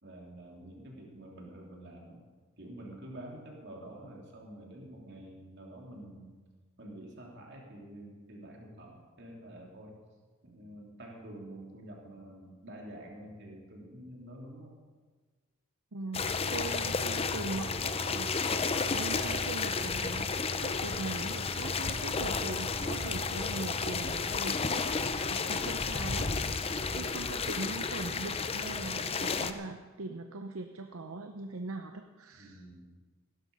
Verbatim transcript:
là những cái việc mà bình thường mình làm, kiểu mình cứ bám chấp vào đó rồi xong rồi đến một ngày nào đó mình mình bị sa thải thì thì lại hụt hẫng, cho nên là thôi, ờ, tăng lương nguồn thu nhập mà đa dạng lên thì tôi nghĩ nó đúng đó. Ừ, ok, thế thì mọi người chia sẻ với nhau thông tin là ừ, các cái cách mà để có thể có nguồn nhập tiền đầu tư một cách công khai ấy, chứ không tự nhiên tưởng như chị đây là kiểu như là tìm được công việc cho có như thế nào đó. Ừ.